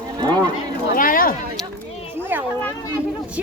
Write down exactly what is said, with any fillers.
มาแล้ว